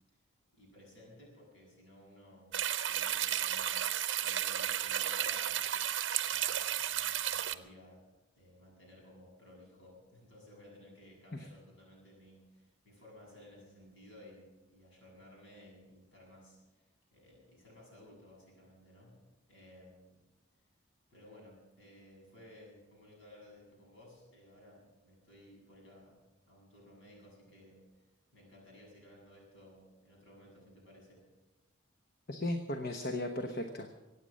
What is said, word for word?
y presentes, porque si no uno... podría mantener como prolijo. Entonces voy a tener que cambiar totalmente mi, mi forma de hacer en ese sentido y, y ayornarme y estar más eh, y ser más adulto, básicamente, ¿no? Eh, pero bueno, eh, fue, fue muy lindo hablar de esto con vos. Eh, ahora estoy por ir a, a un turno médico, así que me encantaría seguir hablando de esto en otro momento, ¿qué te parece? Sí, por mí estaría perfecto.